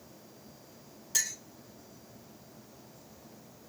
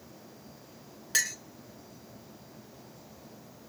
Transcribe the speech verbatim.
(no speech)